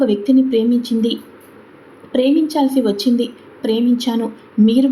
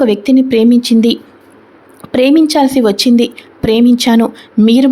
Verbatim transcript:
ఒక వ్యక్తిని ప్రేమించింది ప్రేమించాల్సి వచ్చింది ప్రేమించాను మీరు